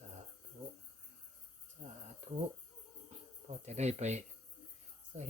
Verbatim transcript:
สาธุสาธุพอจะได้ไปใส่